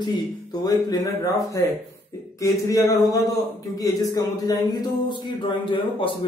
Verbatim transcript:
Three तो वो एक प्लेनर ग्राफ है। के थ्री अगर होगा तो क्योंकि एजेस कम होते जाएंगी तो उसकी ड्राइंग जो है वो पॉसिबल